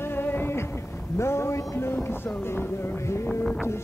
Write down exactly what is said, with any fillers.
Now it looks so they're here to